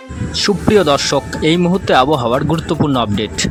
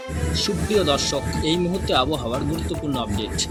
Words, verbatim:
সুপ্রিয় দর্শক, এই মুহূর্তে আবহাওয়ার গুরুত্বপূর্ণ আপডেট।